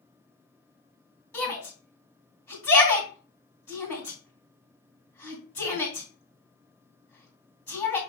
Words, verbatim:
Damn it! Damn it! Damn it! Damn it! Damn it!